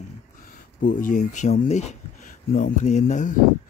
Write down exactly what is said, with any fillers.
bộ dương khiom ní nôm kia nữa